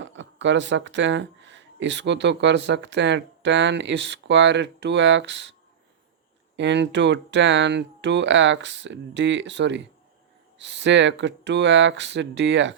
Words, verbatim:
कर सकते हैं, इसको तो कर सकते हैं ten square to x into ten to x D sorry sec to x D x.